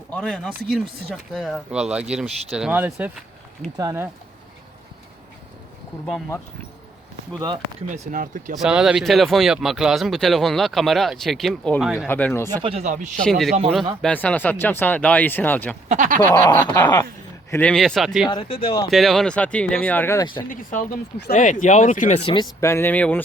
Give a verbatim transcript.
Araya nasıl girmiş sıcakta ya? Vallahi girmiş işte. Demek. Maalesef bir tane kurban var. Bu da kümesini artık yapacak. Sana da bir, bir şey telefon yok. yapmak lazım. Bu telefonla kamera çekim olmuyor. Aynen. Haberin olsun. Yapacağız abi inşallah. Şimdilik zamanla. Bunu ben sana satacağım. Şimdilik. Sana daha iyisini alacağım. Lemi'ye satayım. Telefonu satayım Lemi'ye arkadaşlar. Şimdiki saldığımız kuşlar. Evet, yavru kümesimiz. Ben Lemi'ye bunu